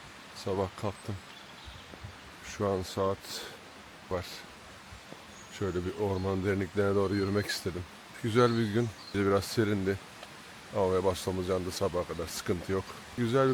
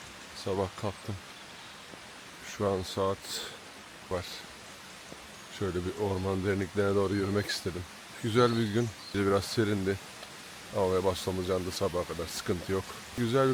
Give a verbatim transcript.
Sabah kalktım. Şu an saat var. Şöyle bir orman derinliklerine doğru yürümek istedim. Güzel bir gün. Biraz serindi. Havaya basmamız yandı sabaha kadar. Sıkıntı yok. Güzel bir